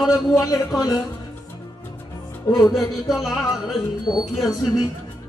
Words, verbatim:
ọ̀rẹ́ bu wálé kọ́lẹ̀ òde ní dọ́là rẹ̀ yìí mọ̀ kí ẹ sí mi